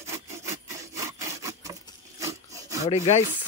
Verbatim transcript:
ನೋಡಿ ಗೈಸ್,